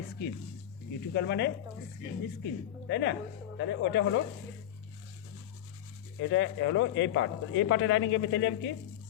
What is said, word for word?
Skin, cuticle মানে skin, তাই না? তাহলে ওটা হলো, এটা হলো এই পার্ট। এই পার্টের লাইনিং এপিথেলিয়াম কি?